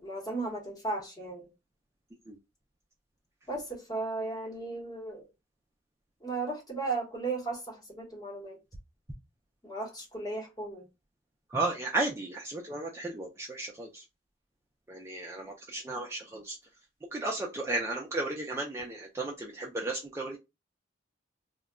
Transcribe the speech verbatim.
معظمها ما تنفعش يعني. بس فيعني ما رحت بقى كلية خاصة حاسبات ومعلومات، ما رحتش كلية حكومي. اه يعني عادي، حاسبات ومعلومات حلوة مش وحشة خالص يعني، انا ما اعتقدش انها وحشة خالص. ممكن اصلا تبقى يعني، انا ممكن اوريك كمان يعني، طالما انت بتحب الرسم ممكن اوريك